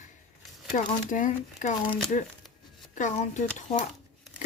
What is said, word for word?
quarante et un, quarante-deux, quarante-trois,